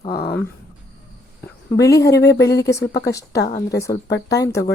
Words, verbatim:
ಬಿಳಿ ಹರಿವೆ ಬೆಳಿಲಿಕ್ಕೆ ಸ್ವಲ್ಪ ಕಷ್ಟ, ಅಂದರೆ ಸ್ವಲ್ಪ ಟೈಮ್ ತಗೊಳ್ಳುತ್ತೆ.